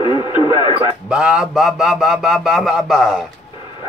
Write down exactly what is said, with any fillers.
Too bad, class. Bye, bye, bye, bye, bye, bye, bye, bye.